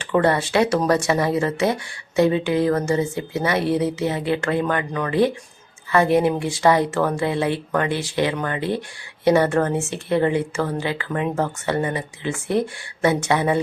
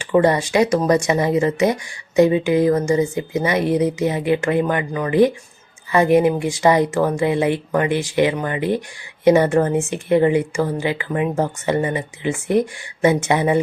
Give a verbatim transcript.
ಕೂಡ ಅಷ್ಟೇ ತುಂಬ ಚೆನ್ನಾಗಿರುತ್ತೆ. ದಯವಿಟ್ಟು ಈ ಒಂದು ರೆಸಿಪಿನ ಈ ರೀತಿಯಾಗಿ ಟ್ರೈ ಮಾಡಿ ನೋಡಿ. ಹಾಗೆ ನಿಮ್ಗೆ ಇಷ್ಟ ಆಯಿತು ಅಂದರೆ ಲೈಕ್ ಮಾಡಿ, ಶೇರ್ ಮಾಡಿ. ಏನಾದರೂ ಅನಿಸಿಕೆಗಳಿತ್ತು ಅಂದರೆ ಕಮೆಂಟ್ ಬಾಕ್ಸಲ್ಲಿ ನನಗೆ ತಿಳಿಸಿ. ನನ್ನ ಚಾನಲ್